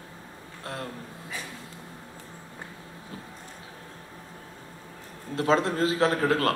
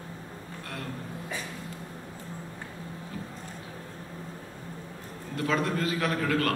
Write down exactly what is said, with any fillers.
இந்த படத்தை மியூசிக்கால கெடுக்கலாம்.